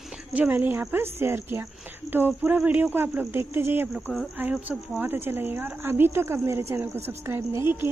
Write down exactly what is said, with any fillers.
जो मैंने यहाँ पर शेयर किया। तो पूरा वीडियो को आप लोग देखते जाइए, आप लोग को आई होप सब बहुत अच्छा लगेगा। और अभी तक अब मेरे चैनल को सब्सक्राइब नहीं किया